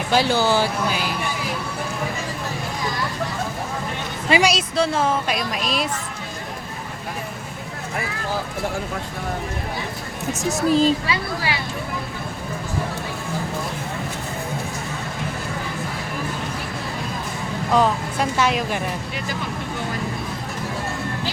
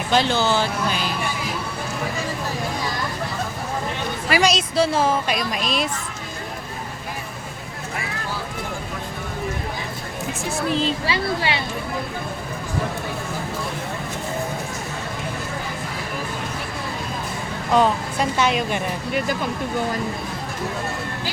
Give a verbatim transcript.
balot, may may mais doon, oh. Kayo mais. Excuse me. Oh, saan tayo, Garad? Dito pang tugawan.